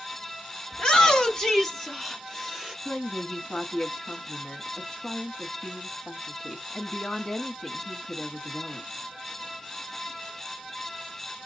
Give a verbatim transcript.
Oh, Jesus! Plainly he thought the accompaniment a triumph of human faculty, and beyond anything he could ever develop.